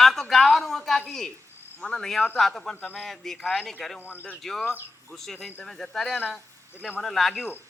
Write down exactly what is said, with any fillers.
આ તો ગાવાનું કાકી મને નહીં આવતો. આ તો પણ તમે દેખાયા નહીં ઘરે. હું અંદર જો ગુસ્સે થઈને તમે જતા રહ્યા ને એટલે મને લાગ્યું